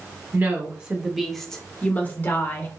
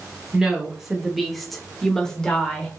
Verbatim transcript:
"No," said the beast, "you must die."